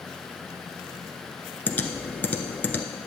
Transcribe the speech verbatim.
(no speech)